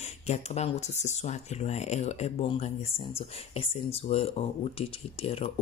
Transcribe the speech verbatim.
Ngiyacabanga ukuthi usisi wakhe lo ebonga ngesenzo esenziwe u D J Tiro